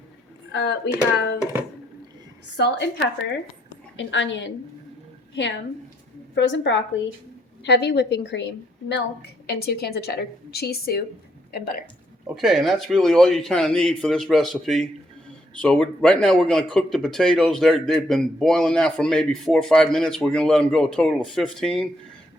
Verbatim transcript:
Uh, we have salt and pepper, an onion, ham, frozen broccoli, heavy whipping cream, milk, and two cans of cheddar, cheese soup, and butter. Okay, and that's really all you kind of need for this recipe. So we're, right now we're going to cook the potatoes. They're, they've been boiling now for maybe four or five minutes. We're going to let them go a total of fifteen.